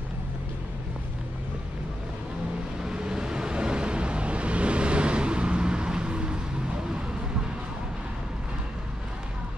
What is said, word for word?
(no speech)